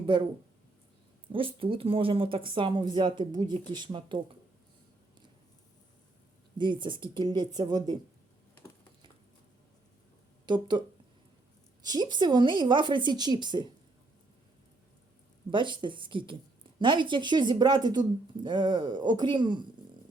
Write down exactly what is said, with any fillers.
беру. Ось тут можемо так само взяти будь-який шматок. Дивіться, скільки лється води. Тобто, чіпси, вони і в Африці чіпси. Бачите, скільки? Навіть якщо зібрати тут, е, окрім